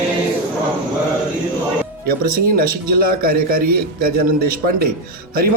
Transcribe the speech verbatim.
याप्रसंगी नाशिक जिल्हा कार्यकारी गजानन देशपांडे, हरि